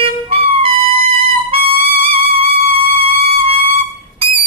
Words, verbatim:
(no speech)